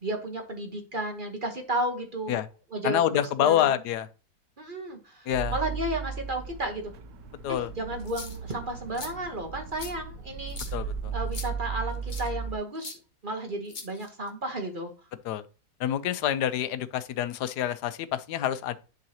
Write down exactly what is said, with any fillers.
dia punya pendidikan yang dikasih tahu Iya, gitu, karena ngejaga udah kebawa kebersihan dia. mhm, Iya. malah dia yang ngasih tahu kita gitu, "Eh, Betul. jangan buang sampah sembarangan loh, kan sayang ini, Betul betul. eee, wisata alam kita yang bagus malah jadi banyak sampah," gitu. Betul, dan mungkin selain dari edukasi dan sosialisasi pastinya harus ad